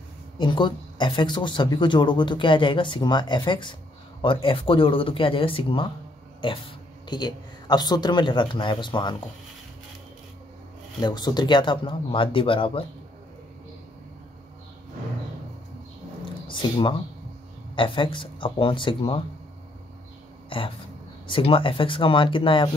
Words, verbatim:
इनको F x को सभी को जोड़ोगे तो क्या आ जाएगा सिग्मा एफ एक्स, और एफ को जोड़ोगे तो क्या आ जाएगा सिग्मा एफ। ठीक है, अब सूत्र में रखना है बस मान को। देखो सूत्र क्या था अपना, माध्य बराबर sigma F x upon sigma F. Sigma F x का मान कितना है अपना